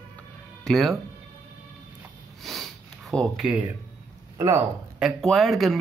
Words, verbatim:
Clear? Okay. Now, acquired can be